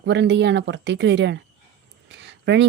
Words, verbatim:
അക്ബർ എന്ത് ചെയ്യുകയാണ്, പുറത്തേക്ക് വരികയാണ്. ഇവിടെ